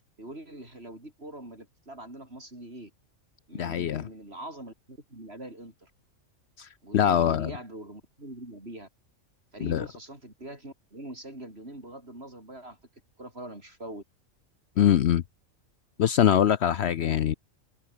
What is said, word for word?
يقول لي لو دي كوره امال اللي بتتلعب عندنا في مصر دي ايه؟ دي من حقيقة. من العظمه اللي من اداء الانتر، لا هو واللعب والريمونتادا اللي بيلعب بيها. فريق يكون ب- خسران في الدقيقه اتنين وتسعين ويسجل جونين بغض النظر بقى عن فكره الكوره فاول ولا مش فاول. م- م. بص انا هقول لك على حاجة يعني.